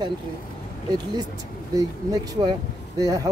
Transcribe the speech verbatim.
country, at least they make sure they are